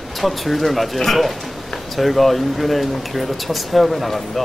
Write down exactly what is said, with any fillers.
첫 주일을 맞이해서 저희가 인근에 있는 교회로 첫 사역을 나갑니다.